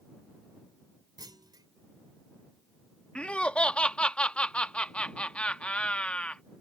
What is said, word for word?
(no speech)